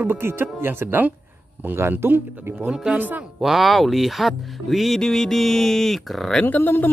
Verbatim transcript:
bekicot yang sedang menggantung di pohon pisang. Wow, lihat, widih widih, keren kan teman-teman?